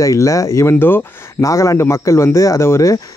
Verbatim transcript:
இல்லை. Even though Nagaland மக்கள் வந்து அதை ஒரு